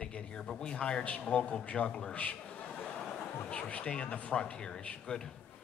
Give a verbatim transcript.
to get here, but we hired some local jugglers. So stay in the front here. It's good.